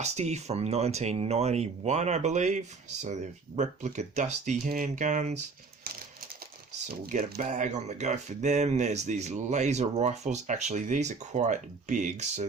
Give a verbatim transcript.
Dusty from nineteen ninety-one, I believe. So there's replica Dusty handguns. So we'll get a bag on the go for them. There's these laser rifles. Actually, these are quite big, so